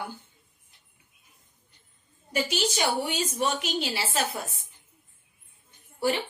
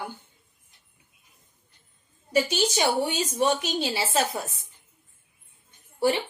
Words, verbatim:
the teacher who is working in S F S. ഒരു